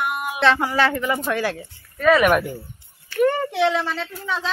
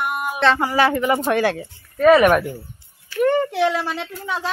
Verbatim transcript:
গাঁওখনলৈ আহিবলৈ ভয় লাগে। কেলে বাইদেউ? কেলে মানে তুমি নাজানা?